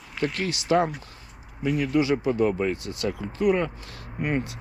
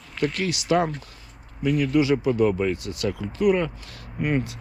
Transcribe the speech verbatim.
такий стан. Мені дуже подобається ця культура.